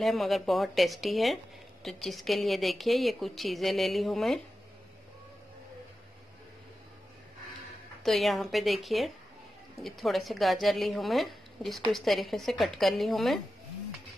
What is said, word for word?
है मगर बहुत टेस्टी है। तो जिसके लिए देखिए ये कुछ चीजें ले ली हूँ मैं। तो यहाँ पे देखिए ये थोड़े से गाजर ली हूँ मैं, जिसको इस तरीके से कट कर ली हूँ मैं।